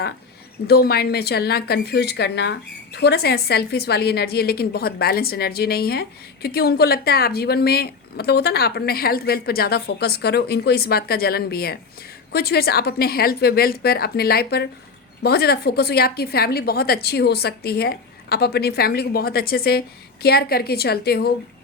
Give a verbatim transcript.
दो माइंड में चलना, कंफ्यूज करना, थोड़ा सा सेल्फिश वाली एनर्जी है, लेकिन बहुत बैलेंस्ड एनर्जी नहीं है, क्योंकि उनको लगता है आप जीवन में मतलब होता है ना, आप अपने हेल्थ वेल्थ पर ज़्यादा फोकस करो, इनको इस बात का जलन भी है। कुछ फिर आप अपने हेल्थ वेल्थ पर, अपने लाइफ पर बहुत ज़्यादा फोकस हो, या आपकी फैमिली बहुत अच्छी हो सकती है, आप अपनी फैमिली को बहुत अच्छे से केयर करके चलते हो,